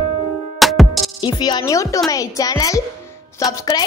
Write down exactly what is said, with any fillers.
If you are new to my channel, subscribe.